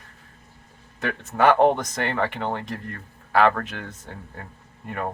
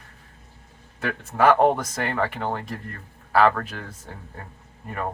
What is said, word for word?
There, it's not all the same. I can only give you averages and, and you know,